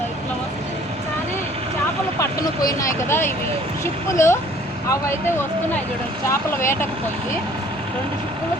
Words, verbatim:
కానీ చేపలు పట్టను పోయినాయి కదా, ఇవి షిప్పులు అవి అయితే వస్తున్నాయి చూడండి. చేపల వేటకు పోయి రెండు షిప్పులు